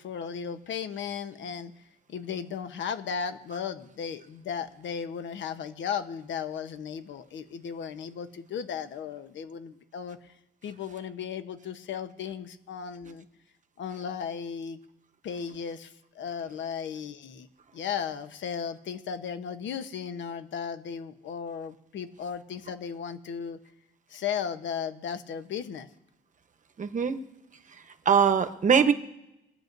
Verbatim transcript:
for a little payment, and if they don't have that, well, they that they wouldn't have a job if that wasn't able if, if they weren't able to do that, or they wouldn't be- or people wouldn't be able to sell things on on like pages, uh, like, yeah, sell things that they're not using, or that they or people or things that they want to sell, that that's their business. Uh, maybe.